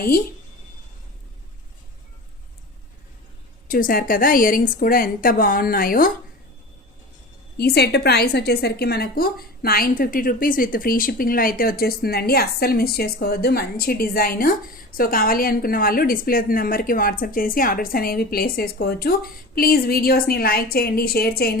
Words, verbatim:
చూసారు కదా ear rings కూడా ఎంత బాగున్నాయో. ఈ సెట్ ప్రైస్ వచ్చేసరికి మనకు nine fifty rupees with free షిప్పింగ్లో అయితే వచ్చేస్తుందండి. అస్సలు మిస్ చేసుకోవద్దు, మంచి డిజైన్. సో కావాలి అనుకున్న వాళ్ళు డిస్ప్లే అవుతున్న నెంబర్కి వాట్సాప్ చేసి ఆర్డర్స్ అనేవి ప్లేస్ చేసుకోవచ్చు. ప్లీజ్ వీడియోస్ని లైక్ చేయండి, షేర్ చేయండి.